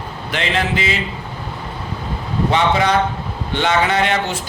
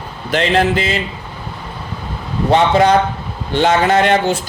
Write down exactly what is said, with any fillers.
दैनंदिन वापरात लागणाऱ्या गोष्टी